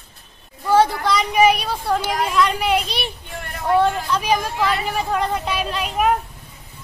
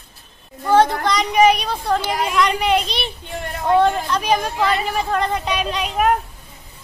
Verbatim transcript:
वो दुकान जो है वो सोनिया विहार में है और अभी हमें पहुंचने में थोड़ा सा टाइम लगेगा।